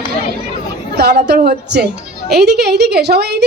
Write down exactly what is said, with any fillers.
তারা তো হচ্ছে এইদিকে এইদিকে সবাই।